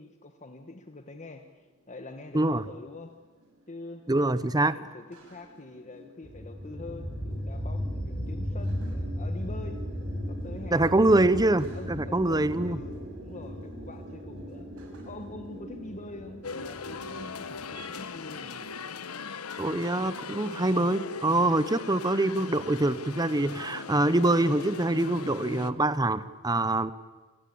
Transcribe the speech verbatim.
có phòng yên tĩnh không cần tai nghe. Đấy là nghe đúng rồi. Rồi đúng không? Chứ đúng rồi, chính xác. Sở thích khác thì khi phải đầu tư hơn, đá bóng, kiếm sân, à, đi bơi. Lại phải có người nữa chứ, lại phải có người nữa. Đúng rồi, phải có bạn chơi cùng nữa. Ông ông có thích đi bơi không? Tôi uh, cũng hay bơi. Ờ, hồi trước tôi có đi với đội, thực ra thì uh, đi bơi hồi trước tôi hay đi với đội uh, ba thằng. Uh,